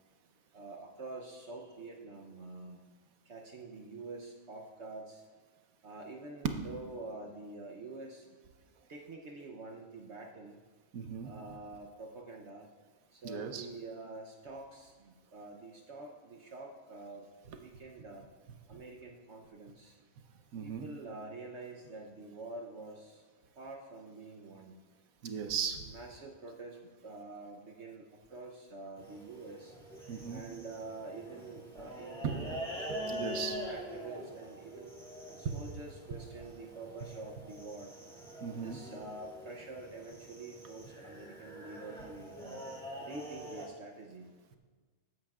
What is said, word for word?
uh, across South Vietnam, uh, catching the U S off guards. Uh, even though uh, the uh, U S technically won the battle, Mm-hmm. uh, propaganda. So Yes. the uh, stocks, uh, the stock, the shock uh, weakened uh, American confidence. Mm-hmm. People uh, realized that the war was far from being won. Yes. Massive protests uh, began across uh, the U S and uh, even uh, even Yes. activists and even soldiers questioned the purpose of the war. This Mm-hmm. uh, pressure eventually forced American leader to rethink their strategy.